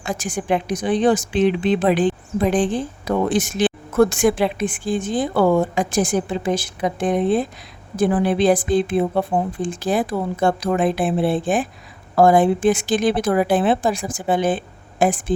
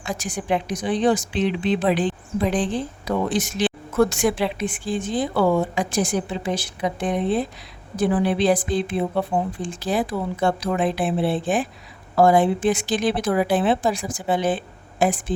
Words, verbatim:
अच्छे से प्रैक्टिस होगी और स्पीड भी बढ़े बढ़ेगी। तो इसलिए खुद से प्रैक्टिस कीजिए और अच्छे से प्रिपरेशन करते रहिए। जिन्होंने भी S P I P O का फॉर्म फिल किया है तो उनका अब थोड़ा ही टाइम रह गया है और आई बी पी एस के लिए भी थोड़ा टाइम है, पर सबसे पहले एस पी